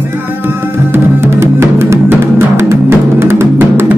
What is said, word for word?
(no speech)